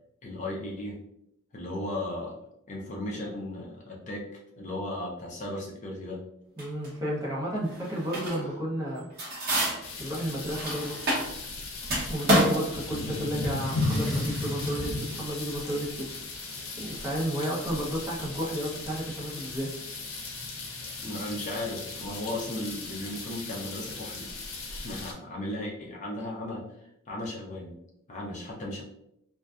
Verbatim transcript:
الاي اي دي، اللي هو انفورميشن اتاك، اللي هو بتاع السايبر سيكيورتي ده. امم فهمتك. عامة فاكر برضه لما كنا بنروح المدرسة برضه وبنروح برضه كنت فاكر لك على محمد نبيل ببندوريس، محمد نبيل ببندوريس فاهم؟ وهي أصلا البندور بتاعها كان كحلي أصلا، بتاعتك كانت عاملة ازاي؟ انا مش عارف، ما هو اصلا اليونيفورم بتاع المدرسه كحلي، ما عاملها عندها عمى، عمى شهواني، عمش حتى مش